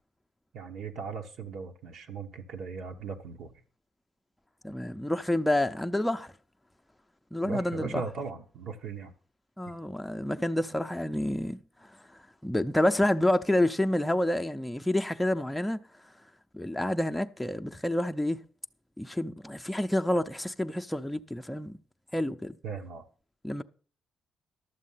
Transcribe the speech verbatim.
يعني ايه تعالى الصيف دوت ماشي، ممكن كده ايه اقابلك ونروح. تمام، نروح فين بقى؟ عند البحر، نروح نقعد نروح يا عند باشا البحر. طبعا، نروح فين يعني. اه المكان ده الصراحة يعني، ب... انت بس الواحد بيقعد كده بيشم الهوا ده، يعني في ريحة كده معينة، القعدة هناك بتخلي الواحد ايه، يشم في حاجة كده غلط، احساس كده بيحسه غريب كده، فاهم؟ حلو كده. فاهم اه. لما